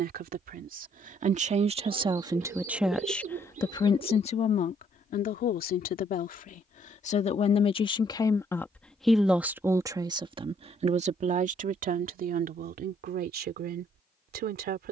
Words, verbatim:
neck of the prince, and changed herself into a church, the prince into a monk, and the horse into the belfry, so that when the magician came up he lost all trace of them, and was obliged to return to the underworld in great chagrin. To interpret